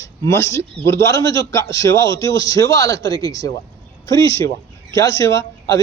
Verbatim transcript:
मस्जिद गुरुद्वारों में जो सेवा होती है वो सेवा अलग तरीके की सेवा, फ्री सेवा। क्या सेवा? अब